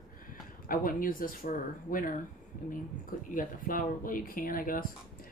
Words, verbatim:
I wouldn't use this for winter. I mean, you got the flower. Well, you can, I guess.